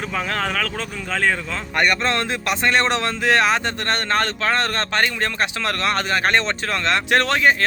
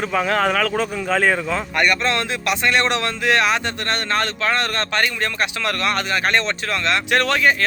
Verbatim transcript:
இருப்பாங்க, அதனால கூட கொஞ்சம் காலியாக இருக்கும். அதுக்கப்புறம் வந்து பசங்களே கூட வந்து ஆத்திரத்துனா அது நாலு பழம் இருக்கும், பறிக்க முடியாமல் கஷ்டமாக இருக்கும், அதுக்கு காலையாக உடச்சிடுவாங்க. சரி ஓகே.